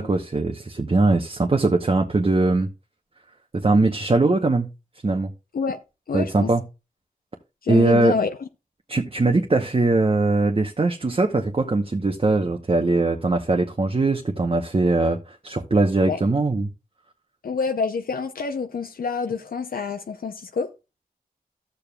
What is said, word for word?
quoi, c'est c'est- c'est bien et c'est sympa, ça peut te faire un peu de... C'est un métier chaleureux quand même, finalement. Ouais, Ça va ouais, être je pense. sympa. Et J'aimerais euh, bien, ouais. tu, tu m'as dit que tu as fait euh, des stages, tout ça, tu as fait quoi comme type de stage? Genre, T'es allé, euh, t'en as fait à l'étranger? Est-ce que tu en as fait euh, sur place Ouais, directement ou... ouais bah, j'ai fait un stage au consulat de France à San Francisco.